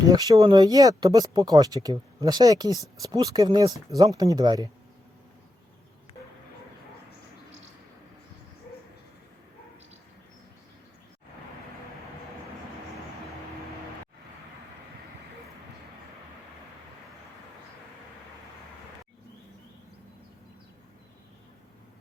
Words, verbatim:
Якщо воно є, то без показчиків. Лише якісь спуски вниз, замкнені двері.